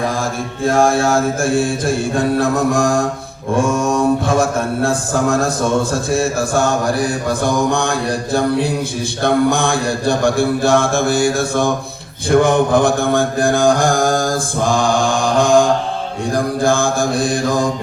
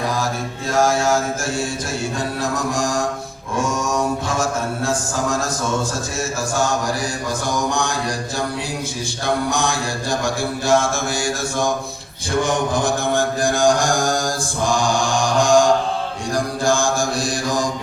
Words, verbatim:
आदित्यायादितये च इदन्नमम ओम भवतन्नः समनसो सचेतसा वरे पसो मा यज्ञं हिंशिष्टं मा यज्ञपतिं जातवेदसो शिवौ भवतमद्यनः स्वाहा इदं जातवेदो